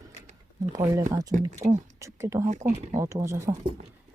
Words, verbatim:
벌레가 좀 있고 춥기도 하고 어두워져서